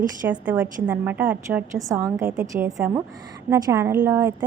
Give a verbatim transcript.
Reels చేస్తే వచ్చిందనమాట. అచ్చు అచ్చు సాంగ్ అయితే చేసాము. నా ఛానల్లో అయితే